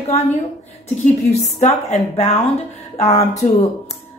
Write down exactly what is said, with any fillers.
on you, to keep you stuck and bound, um, to